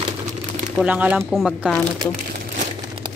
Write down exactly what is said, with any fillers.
Ko lang alam kung magkano to.